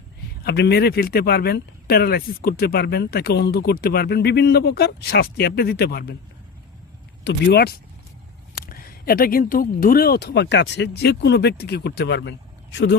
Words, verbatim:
আপনি মেরে ফেলতে পারবেন, প্যারালাইসিস করতে পারবেন, তাকে অন্ধ করতে পারবেন, বিভিন্ন প্রকার শাস্তি আপনি দিতে পারবেন। তো ভিউয়ার্স, এটা কিন্তু দূরে অথবা কাছে যে কোনো ব্যক্তিকে করতে পারবেন। শুধু